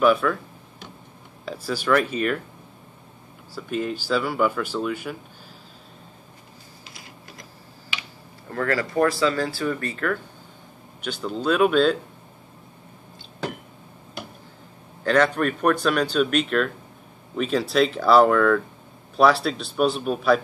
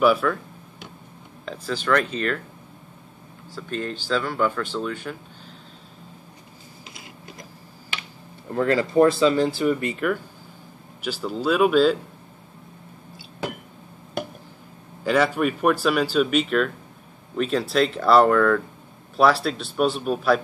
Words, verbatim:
buffer. That's this right here. It's a pH seven buffer solution. And we're going to pour some into a beaker, just a little bit. And after we've poured some into a beaker, we can take our plastic disposable pipette